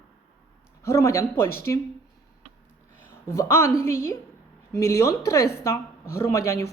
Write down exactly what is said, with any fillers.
громадян Польщі. В Англії мільйон триста громадянів